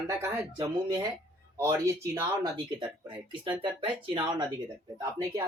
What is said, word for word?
कहाँ है? जम्मू में है और ये चिनाब नदी के तट पर है। किस नदी तट पर है? चिनाब नदी के तट पर। तो आपने क्या